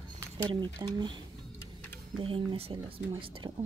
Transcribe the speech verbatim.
Permítanme, déjenme se los muestro.